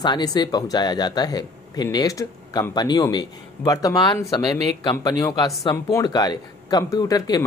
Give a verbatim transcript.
आसानी से पहुंचाया जाता है। फिर नेक्स्ट, कंपनियों में वर्तमान समय में कंपनियों का संपूर्ण कार्य कंप्यूटर के